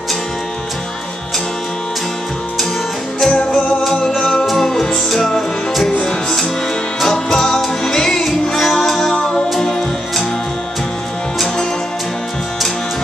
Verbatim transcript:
Evolution is about me now.